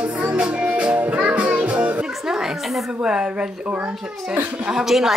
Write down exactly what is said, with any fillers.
Looks nice. I never wear red or orange lipstick. I have Jean